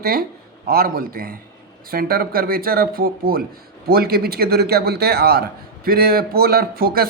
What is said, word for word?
बोलते हैं? आर बोलते हैं। सेंटर ऑफ कर्वेचर और पोल, पोल के बीच के दूरी क्या बोलते हैं? आर। फिर पोल और फोकस